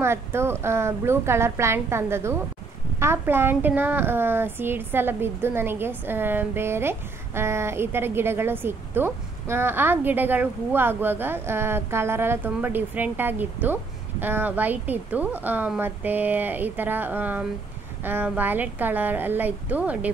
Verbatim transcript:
ಮತ್ತು blue colour plant ತಂದದು. ಆ ಪ್ಲಾಂಟ್ನ seeds ಎಲ್ಲ ಬಿದ್ದು ನನಗೆ ಬೇರೆ ಈ ಥರ ಗಿಡಗಳು ಸಿಕ್ತು. ಆ ಗಿಡಗಳು ಹೂ ಆಗುವಾಗ ಕಲರೆಲ್ಲ ತುಂಬ ಡಿಫ್ರೆಂಟ್ ಆಗಿತ್ತು, ವೈಟ್ ಇತ್ತು ಮತ್ತು ಈ ಥರ ವೈಲೆಟ್ ಕಲರ್ ಎಲ್ಲ ಇತ್ತು.